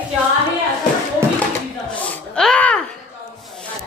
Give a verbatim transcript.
चार है ऐसा वो भी चीज ज्यादा